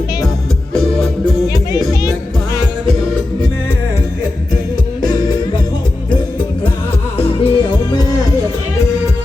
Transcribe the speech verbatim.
ยังไม่ได้เต้นแม่เก็บถึงก็คงถึงคราเดี๋ยวแม่เก็บ